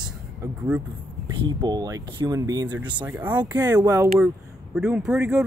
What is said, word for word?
a group of people, like human beings, are just like, okay, well, we're we're doing pretty good